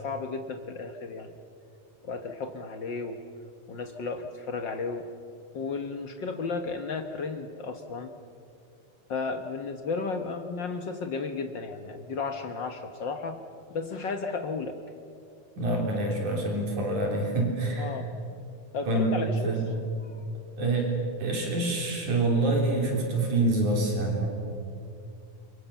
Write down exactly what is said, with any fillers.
صعب جدًا في الآخر يعني، وقت الحكم عليه و والناس كلّها واقفة تتفرّج عليه و والمشكلة كلّها كإنّها trend أصلًا، فبالنسبة له هيبقى يعني مسلسل جميل جدًا يعني، هادّي له عشرة من عشرة بصراحة، بس مش عايز أحرقه لك. لا بلاش بقى عشان نتفرج عليه. آه. طب اتفرّجت على إيش كنت إيش؟ إيه، إيش إيش والله شفته فريز بس يعني.